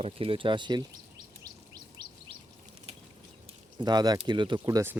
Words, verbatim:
किलोच्या असेल, दहा दहा किलो तर कुठंच नाही.